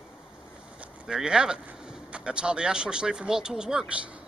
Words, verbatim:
There you have it. That's how the Ashlar Slave from Walt Tools works.